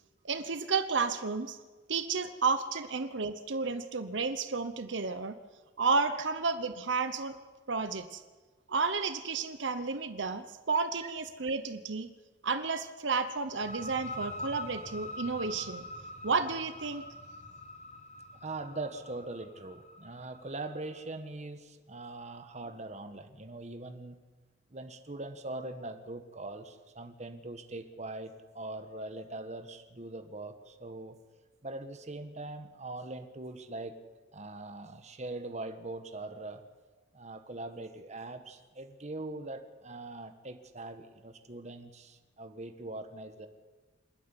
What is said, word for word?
In physical classrooms, teachers often encourage students to brainstorm together or come up with hands on projects. Online education can limit the spontaneous creativity unless platforms are designed for collaborative innovation. What do you think? Uh, that's totally true. Uh, collaboration is uh, harder online. You know, even when students are in a group calls, some tend to stay quiet or uh, let others do the work. So, but at the same time, online tools like uh, shared whiteboards or uh, uh, collaborative apps, it give that uh, tech savvy, you know, students a way to organize the